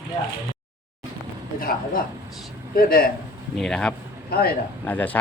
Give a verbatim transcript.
เนี่ยไปถ่ายป่ะเสื้อแดงนี่นะครับใช่น่ะน่าจะใช่